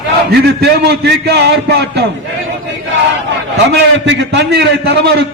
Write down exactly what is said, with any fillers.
இது தேமுதிக ஆர்ப்பாட்டம். தமிழகத்துக்கு தண்ணீரை தர மறுக்கும்